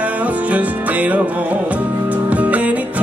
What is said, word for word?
House just ain't a home.